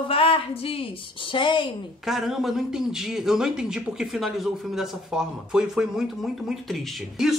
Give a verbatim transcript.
Covardes! Shame! Caramba, não entendi. Eu não entendi porque finalizou o filme dessa forma. Foi, foi muito, muito, muito triste. Isso